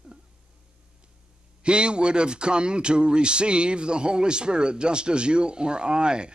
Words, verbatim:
he would have come to receive the Holy Spirit, just as you or I